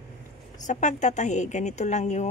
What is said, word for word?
Sa pagtatahi, ganito lang yung